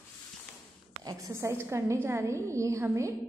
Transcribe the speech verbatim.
exercise करने जा रहे हैं, ये हमें